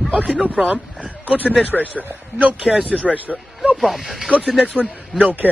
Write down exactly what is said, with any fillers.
Okay, no problem. Go to the next register. No cash, just register. No problem. Go to the next one. No cash.